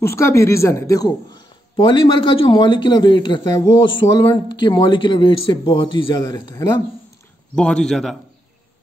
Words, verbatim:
उसका भी रीज़न है। देखो पॉलीमर का जो मॉलिक्यूलर वेट रहता है वो सॉल्वेंट के मॉलिक्यूलर वेट से बहुत ही ज़्यादा रहता है ना, बहुत ही ज़्यादा।